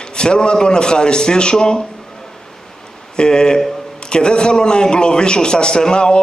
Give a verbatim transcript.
Θέλω να τον ευχαριστήσω ε, και δεν θέλω να εγκλωβίσω στα στενά